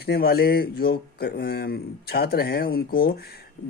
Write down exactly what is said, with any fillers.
वाले जो छात्र हैं उनको